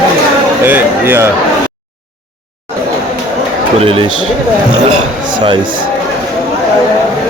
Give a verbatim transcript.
ইয়া ইলিশ size